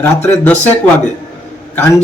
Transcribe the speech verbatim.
રાત્રે દસેક વાગે કાંજી